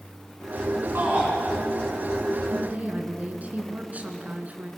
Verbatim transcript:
Okay, I believe teamwork sometimes when